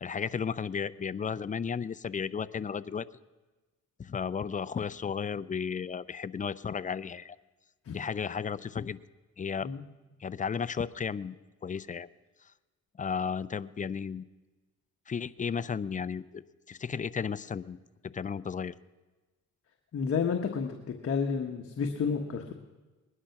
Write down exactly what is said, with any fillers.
الحاجات اللي هم كانوا بيع- بيعملوها زمان يعني لسه بيعيدوها تاني لغايه دلوقتي. فبرضه اخويا الصغير بي- بيحب ان هو يتفرج عليها يعني. دي حاجه حاجه لطيفه جدا. هي هي بتعلمك شويه قيم كويسه يعني. آه انت يعني في ايه مثلا يعني، تفتكر ايه تاني مثلا كنت بتعمله وانت صغير؟ زي ما انت كنت بتتكلم، سبيستون والكرتون